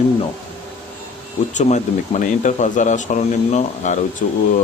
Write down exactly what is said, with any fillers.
নিম্ন উচ্চ মাধ্যমিক মানে ইন্টার পাস যারা সর্বনিম্ন আর হচ্ছে